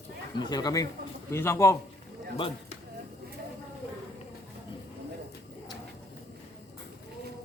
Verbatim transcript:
Masaya kami. Pinsan ko. Bad.